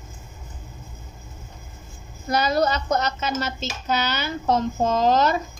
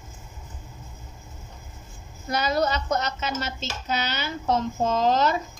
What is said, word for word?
Lalu aku akan matikan kompor.